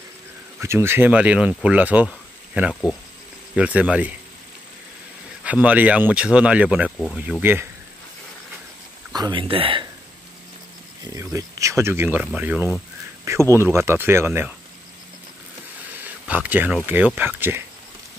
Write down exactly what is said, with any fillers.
그중 세 마리는 골라서 해놨고 열세 마리 한 마리 양무쳐서 날려보냈고 요게 그럼인데 요게 쳐 죽인 거란 말이에요. 요놈은 표본으로 갖다 두야겠네요. 박제 해놓을게요. 박제.